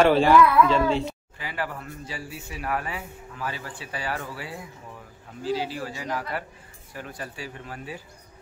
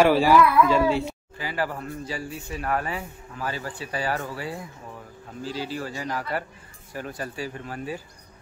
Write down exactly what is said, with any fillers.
हो जाए जल्दी। फ्रेंड अब हम जल्दी से नहा लें, हमारे बच्चे तैयार हो गए हैं और हम भी रेडी हो जाए नहाकर। चलो चलते हैं फिर मंदिर।